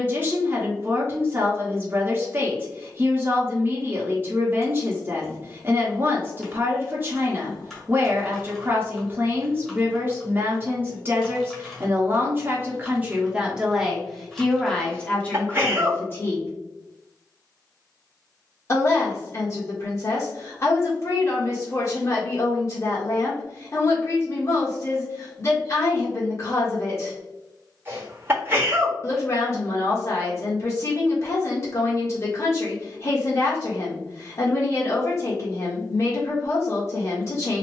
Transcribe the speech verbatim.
The magician had informed himself of his brother's fate, he resolved immediately to revenge his death, and at once departed for China, where, after crossing plains, rivers, mountains, deserts, and a long tract of country without delay, he arrived after incredible fatigue. "Alas!" answered the princess, "I was afraid our misfortune might be owing to that lamp, and what grieves me most is, that I have been the cause of it." He looked round him on all sides, and perceiving a peasant going into the country, hastened after him, and when he had overtaken him, made a proposal to him to change